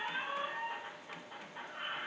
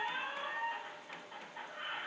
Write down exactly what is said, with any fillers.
(no speech)